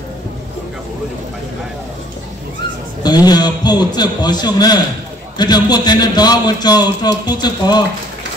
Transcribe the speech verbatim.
tới giờ phụ trợ bỏ xong nè cái đường bộ tên nó đó vào cho cho phụ trợ bỏ